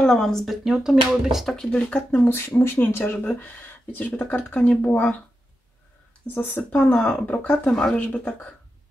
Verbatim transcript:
Lałam zbytnio, to miały być takie delikatne mus muśnięcia, żeby, wiecie, żeby ta kartka nie była zasypana brokatem, ale żeby tak